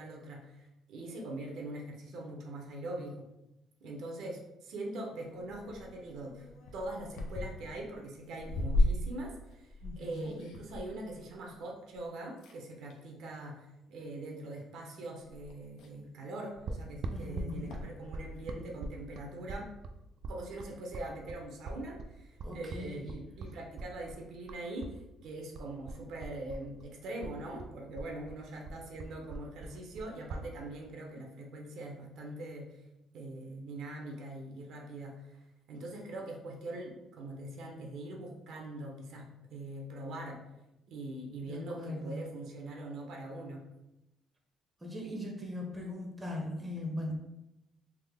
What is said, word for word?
la otra. Y se convierte en un ejercicio mucho más aeróbico. Entonces, siento, desconozco, ya te digo, todas las escuelas que hay, porque sé que hay muchísimas. Eh, incluso hay una que se llama Hot Yoga, que se practica eh, dentro de espacios eh, de calor, o sea, que, que tiene que haber como un ambiente con temperatura, como si uno se fuese a meter a un sauna. Okay. Eh, y, y practicar la disciplina ahí, que es como súper eh, extremo, ¿no? Porque bueno, uno ya está haciendo como ejercicio y aparte también creo que la frecuencia es bastante eh, dinámica y, y rápida. Entonces creo que es cuestión, como te decía antes, de ir buscando, quizás eh, probar y, y viendo que puede funcionar o no para uno. Oye, y yo te iba a preguntar, eh, bueno,